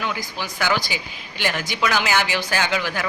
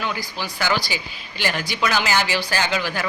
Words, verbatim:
નો response સારો છે એટલે હજી પણ અમે આ વ્યવસાય આગળ વધારવા